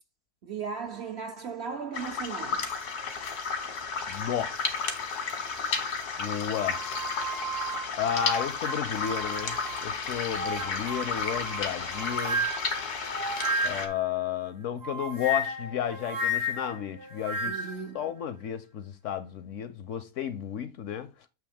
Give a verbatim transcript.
Viagem nacional ou internacional? Nó. Boa. Ah, eu sou brasileiro, né? Eu sou brasileiro, eu amo o Brasil. Ah, não que eu não goste de viajar internacionalmente. Viajei uhum. só uma vez para os Estados Unidos, gostei muito, né?